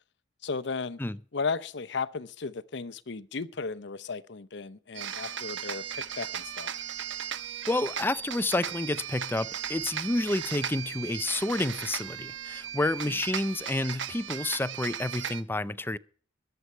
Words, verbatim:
So then Hmm. what actually happens to the things we do put in the recycling bin and after they're picked up and stuff? Well, after recycling gets picked up, it's usually taken to a sorting facility where machines and people separate everything by material.